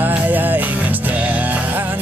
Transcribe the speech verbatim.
I